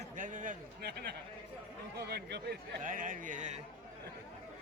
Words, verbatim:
ના ના ના ના મોબાઈલ ગમે